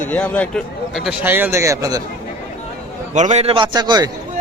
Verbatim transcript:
আমরা একটু একটা সাইকেল দেখাই আপনাদের। বড় ভাই এটার বাচ্চা কই?